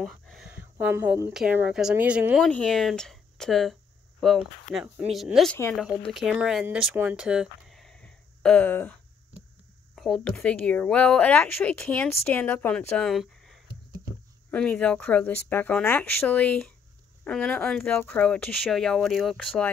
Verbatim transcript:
while I'm holding the camera, because I'm using one hand to, well, no, I'm using this hand to hold the camera and this one to uh, hold the figure. Well, it actually can stand up on its own. Let me Velcro this back on. Actually, I'm going to un-Velcro it to show y'all what he looks like.